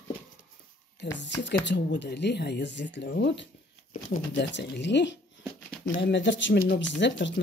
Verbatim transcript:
الزيت كتهود عليه. ها هي الزيت العود وبدات عليه. ما ما درتش منه بزاف، درت